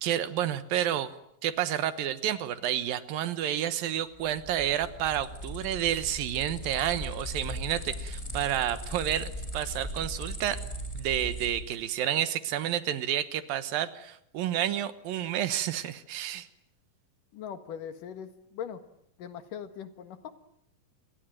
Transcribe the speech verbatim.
quiero, bueno, espero que pase rápido el tiempo, ¿verdad? Y ya cuando ella se dio cuenta era para octubre del siguiente año. O sea, imagínate, para poder pasar consulta de, de que le hicieran ese examen tendría que pasar un año, un mes. No puede ser, es, bueno, demasiado tiempo, ¿no?